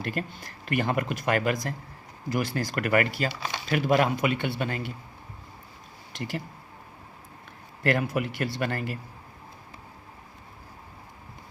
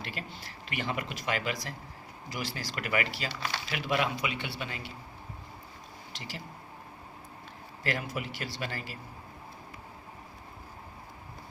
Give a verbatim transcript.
ठीक है। तो यहाँ पर कुछ फाइबर्स हैं जो इसने इसको डिवाइड किया, फिर दोबारा हम फॉलिकल्स बनाएंगे, ठीक है। फिर हम फॉलिकल्स बनाएंगे,